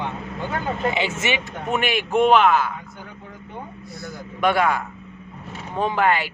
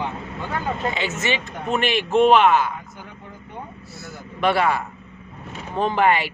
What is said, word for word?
exit Pune Goa बघा मुंबई